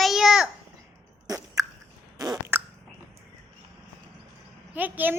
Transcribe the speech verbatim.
हे केम